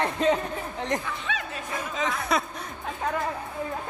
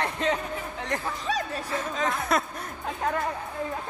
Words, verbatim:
Cara,